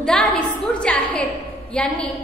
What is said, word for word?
the रिस्फूडचे आहेत यांनी